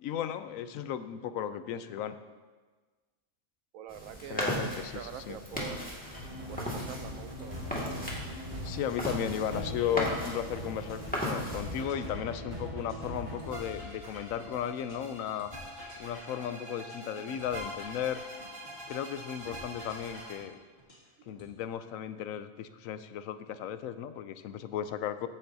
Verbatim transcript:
Y bueno, eso es lo, un poco lo que pienso, Iván. Pues la verdad que sí, muchas sí, gracias sí. por, por esta charla, me Sí, a mí también, Iván. Ha sido un placer conversar contigo y también ha sido un poco una forma un poco de, de comentar con alguien, ¿no? Una, una forma un poco distinta de vida, de entender. Creo que es muy importante también que, que intentemos también tener discusiones filosóficas a veces, ¿no? Porque siempre se pueden sacar cosas.